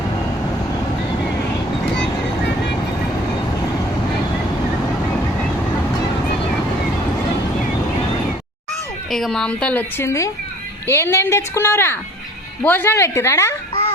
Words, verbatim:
ఇక మమతలు వచ్చింది. ఏందేం తెచ్చుకున్నావురా? భోజనాలు పెట్టిరాడా?